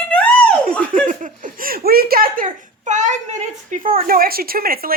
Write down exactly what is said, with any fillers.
I know! We got there five minutes before, no, actually two minutes.